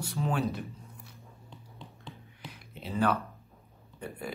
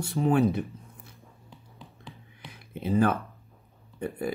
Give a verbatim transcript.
موند، لأن